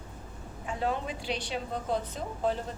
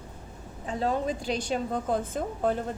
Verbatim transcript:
along with resham work also all over